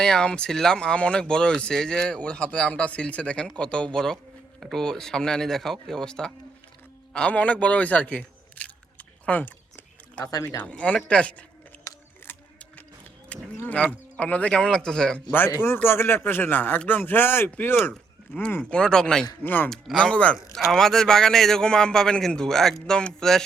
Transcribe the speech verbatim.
আম ছিললাম, আম অনেক বড় হয়েছে। এই যে ওর হাতে আমটা ছিলছে, দেখেন কত বড়। একটু সামনে আনি দেখাও কি অবস্থা। আম অনেক বড় হয়েছে আর কি। হ্যাঁ, কাঁচা মিঠা আম, অনেক টেস্ট। আপনাদের কেমন লাগতেছে ভাই? কোনো টক লাগতেছে না, একদম সেই পিওর, হুম কোনো টক নাই। আমাদের বাগানে এরকম আম পাবেন কিন্তু, একদম ফ্রেশ।